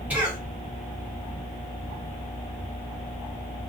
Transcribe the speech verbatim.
(no speech)